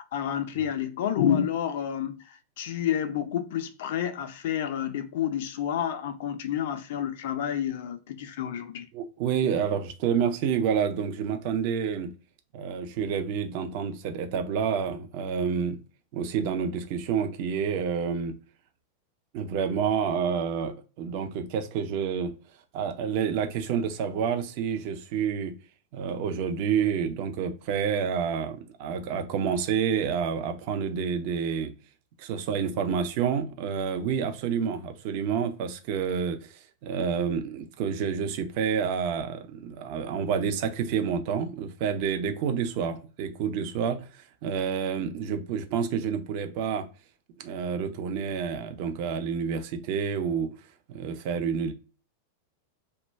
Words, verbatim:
à entrer à l'école, ou alors euh, tu es beaucoup plus prêt à faire euh, des cours du soir en continuant à faire le travail euh, que tu fais aujourd'hui? Oui, alors je te remercie. Voilà, donc je m'attendais, euh, je suis ravi d'entendre cette étape-là euh, aussi dans nos discussions, qui est euh, vraiment, euh, donc, qu'est-ce que je... Euh, la question de savoir si je suis euh, aujourd'hui donc prêt à, à, à commencer à, à prendre des, des... que ce soit une formation. Euh, oui, absolument, absolument, parce que, euh, que je, je suis prêt à, à, on va dire, sacrifier mon temps, faire des, des cours du soir. Des cours du soir, euh, je, je pense que je ne pourrais pas euh, retourner donc, à l'université ou euh, faire une